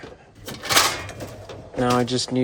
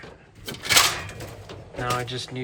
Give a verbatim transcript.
Now I just need